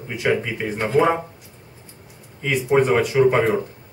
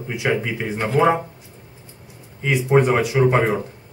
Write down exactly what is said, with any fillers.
Включать биты из набора и использовать шуруповерт.